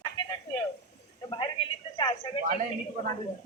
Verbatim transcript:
बाहेर गेली तर